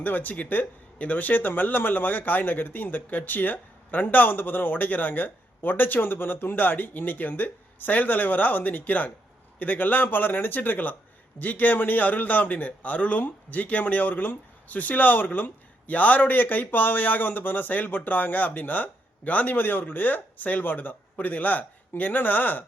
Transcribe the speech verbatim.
வந்து வச்சுக்கிட்டு இந்த விஷயத்தை மெல்ல மெல்லமாக காய் நகர்த்தி இந்த கட்சியை ரெண்டாக வந்து பார்த்தீங்கன்னா உடைக்கிறாங்க. உடைச்சி வந்து பார்த்தீங்கன்னா துண்டாடி இன்றைக்கி வந்து செயல் தலைவராக வந்து நிற்கிறாங்க. இதுக்கெல்லாம் பலர் நினச்சிட்டு இருக்கலாம் ஜி கே மணி அருள் தான் அப்படின்னு. அருளும் ஜி கே மணி அவர்களும் சுஷிலா அவர்களும் யாருடைய கைப்பாவையாக வந்து பார்த்தீங்கன்னா செயல்பட்டுறாங்க அப்படின்னா காந்திமதி அவர்களுடைய செயல்பாடு தான். புரியுதுங்களா? இங்கே என்னென்னா